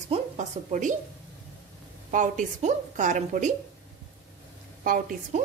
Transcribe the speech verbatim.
spoon పసుపు పొడి, పావు టీ స్పూన్ కారం పొడి, పావు టీ స్పూన్